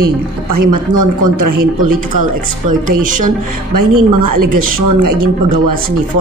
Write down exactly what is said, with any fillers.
Pahimatnon kontrahin political exploitation bahin mga alegasyon nga igin pagawas ni